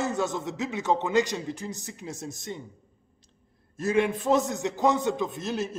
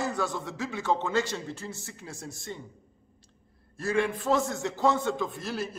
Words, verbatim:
us of the biblical connection between sickness and sin. He reinforces the concept of healing